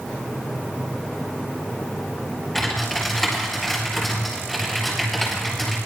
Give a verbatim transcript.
(no speech)